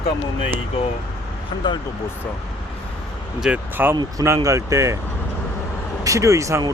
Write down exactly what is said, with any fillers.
가뭄에 이거 한 달도 못 써. 이제 다음 군항 갈 때 필요 이상으로